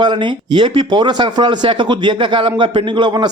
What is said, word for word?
AP పౌర సరఫరాల శాఖకు దీర్ఘకాలంగా పెండింగ్ లో ఉన్న